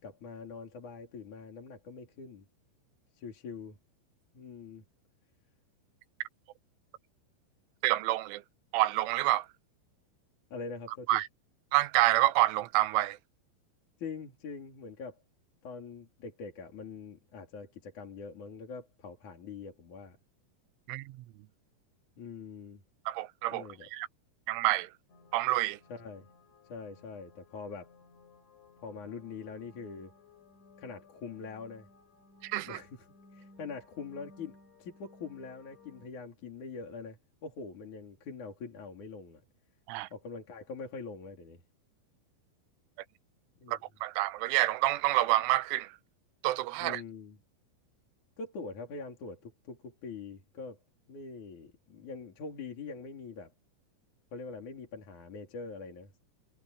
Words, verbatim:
กลับมานอนสบายตื่นมาน้ำหนักก็ไม่ขึ้นชิวๆอืมเสื่อมลงหรืออ่อนลงหรือเปล่าอะไรนะครับโทษทีร่างกายแล้วก็อ่อนลงตามวัยจริงจริงเหมือนกับตอนเด็กๆอ่ะมันอาจจะกิจกรรมเยอะมั้งแล้วก็เผาผลาญดีอ่ะผมว่าอืมอืมระบบระบบยังใหม่พร้อมลุยใช่ใช่ใช่แต่พอแบบพอมารุ่นนี้แล้วนี่คือขนาดคุมแล้วนะ ขนาดคุมแล้วกินคิดว่าคุมแล้วนะกินพยายามกินไม่เยอะแล้วนะโอ้โหมันยังขึ้นเอาขึ้นเอาไม่ลงอ่ะออกกำลังกายก็ไม่ค่อยลงเลยเดี๋ยวนี้ระบบต่างๆมันก็แย่ต้องต้องต้องระวังมากขึ้นตรวจสุขภาพก็ตรวจครับพยายามตรวจทุกทุกทุกปีก็ไม่ยังโชคดีที่ยังไม่มีแบบเขาเรียกว่าอะไรไม่มีปัญหาเมเจอร์อะไรนะ